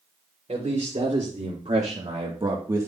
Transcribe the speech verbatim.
At least that is the impression I have brought with